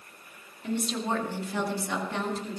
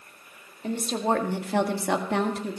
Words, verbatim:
And Mister Wharton had felt himself bound to